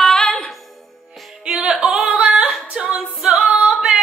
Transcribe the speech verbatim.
Ihre Ohren tun so